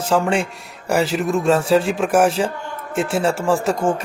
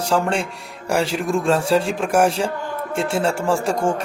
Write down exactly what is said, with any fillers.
ਸਾਹਮਣੇ ਸ਼੍ਰੀ ਗੁਰੂ ਗ੍ਰੰਥ ਸਾਹਿਬ ਜੀ ਪ੍ਰਕਾਸ਼ ਹੈ। ਇੱਥੇ ਨਤਮਸਤਕ ਹੋ ਕੇ